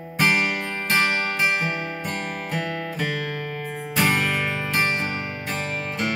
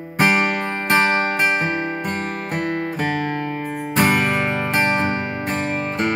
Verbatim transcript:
(no speech)